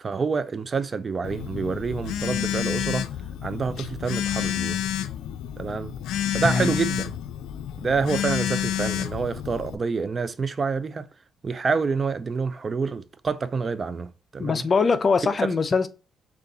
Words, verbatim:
فهو المسلسل بيوعيهم، بيوريهم رد فعل أسرة عندها طفل تم التحرش بيه. تمام. فده حلو جدا. ده هو فعلا رسالة الفن، ان هو يختار قضية الناس مش واعية بيها، ويحاول ان هو يقدم لهم حلول قد تكون غايبة عنهم. بس تمام. بقول لك هو في صح، مسلسل المسلسل